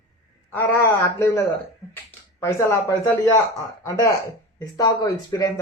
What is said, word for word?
రా అట్లేం లేదు, పైసలు పైసలు ఇయ్య అంటే ఇస్తా ఒక ఎక్స్పీరియన్స్